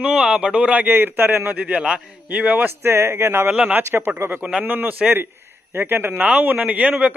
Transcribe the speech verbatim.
ಆ ಬಡವರಾಗೆ ಇರ್ತಾರೆ ಅನ್ನೋದಿದೆಯಲ್ಲ, ಈ ವ್ಯವಸ್ಥೆಗೆ ನಾವೆಲ್ಲ ನಾಚಿಕೆ ಪಟ್ಕೋಬೇಕು, ನನ್ನನ್ನು ಸೇರಿ. ಯಾಕೆಂದ್ರೆ ನಾವು ನನಗೇನು ಬೇಕು